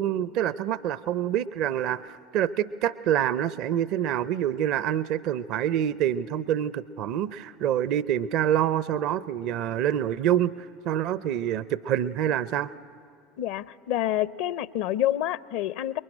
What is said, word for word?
tức là thắc mắc là không biết rằng là tức là cái cách làm nó sẽ như thế nào. Ví dụ như là anh sẽ cần phải đi tìm thông tin thực phẩm, rồi đi tìm calo, sau đó thì uh, lên nội dung, sau đó thì uh, chụp hình hay là sao? Dạ, về cái mặt nội dung á thì anh có